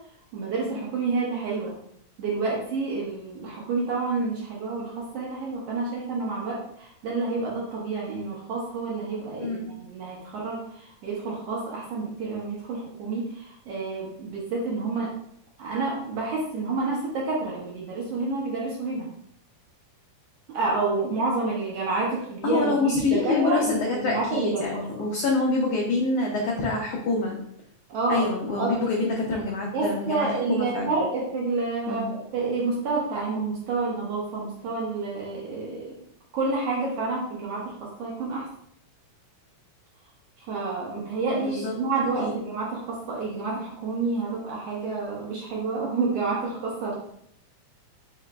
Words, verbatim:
المدارس الحكومي هي اللي حلوة. دلوقتي الحكومي طبعا مش حلوة والخاص هي اللي حلوة، فأنا شايفة إنه مع الوقت ده اللي هيبقى ده الطبيعي، إنه الخاص هو اللي هيبقى إيه مم. يعني اللي هيتخرج هيدخل خاص أحسن بكتير أوي من يدخل حكومي. آه بالذات إن هما، أنا بحس إن هما نفس الدكاترة اللي بيدرسوا هنا بيدرسوا هنا، آه، أو معظم الجامعات هو الكبيرة لو مصريين هيبقوا دكاترة نفس الدكاترة عشر أكيد يعني، درجات. وخصوصا إنهم بيبقوا جايبين دكاترة حكومة. اه أيوة اه وبيبقوا جايبين دكاترة من جامعات بس من جامعات حكومة فعلا. الفرق في ال- مم. في مستوى التعامل، مستوى النظافة، مستوى ال- كل حاجة فعلا في الجامعات الخاصة هيكون أحسن. فمتهيألي بالظبط مع الوقت أكيد. الجامعات الخاصة الجامعات الحكومي هتبقى حاجة مش حلوة والجامعات الخاصة